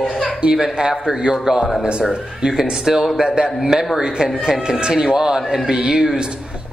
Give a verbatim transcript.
even after you're gone on this earth. You can still, that, that memory can, can continue on and be used